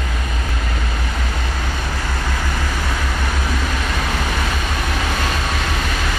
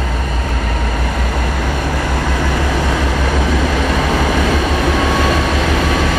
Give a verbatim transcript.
(no speech)